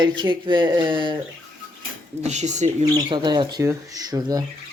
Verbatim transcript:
Erkek ve e, dişisi yumurtada yatıyor şurada.